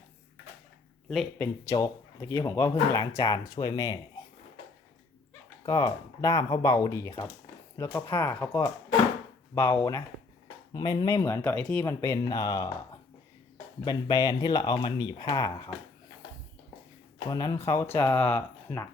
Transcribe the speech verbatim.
เละเป็นโจ๊กเมื่อกี้ผมก็เพิ่งล้างจานช่วยแม่ก็ด้ามเขาเบาดีครับแล้วก็ผ้าเขาก็เบานะไม่ไม่เหมือนกับไอ้ที่มันเป็นเอ่อแบนๆที่เราเอามาหนีบผ้าครับตัวนั้นเขาจะหนัก